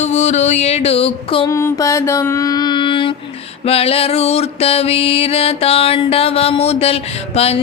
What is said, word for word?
உரு எடுக்கும் பதம் வளரூர்த்த வீர தாண்டவ முதல் பஞ்ச